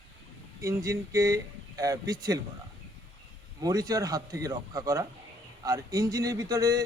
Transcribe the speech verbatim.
ইঞ্জিনকে পিচ্ছিল করা, মরিচার হাত থেকে রক্ষা করা, আর ইঞ্জিনের ভিতরে